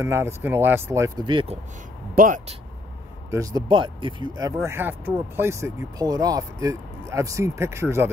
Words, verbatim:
or not it's going to last the life of the vehicle. But there's the but. If you ever have to replace it, you pull it off. It, I've seen pictures of it.